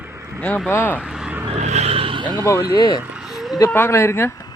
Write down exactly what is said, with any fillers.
ஏன்பா எங்கப்பா வள்ளி இதை பார்க்கலாம் இருங்க.